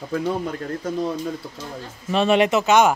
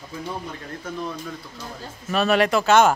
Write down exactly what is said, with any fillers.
Ah, pues no, Margarita no, no le tocaba. No, no le tocaba.